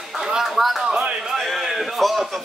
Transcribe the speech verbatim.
Foto,